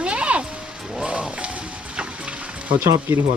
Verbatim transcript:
เขาชอบกินหัว